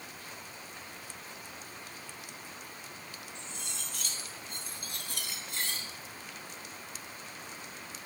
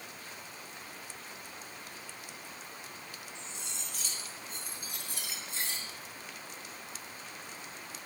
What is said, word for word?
(no speech)